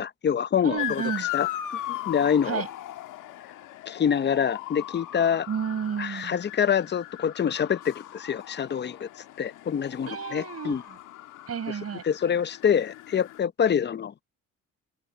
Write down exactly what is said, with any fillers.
要は本を朗読した、でああいうのを聞きながら、で聞いた端からずっとこっちも喋っていくんですよ、シャドーイングっつって同じものをね。うん、でそれをしてやっぱりその